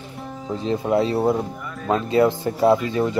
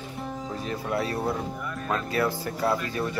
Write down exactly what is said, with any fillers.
तो ये fly over बन गया, उससे काफ़ी जो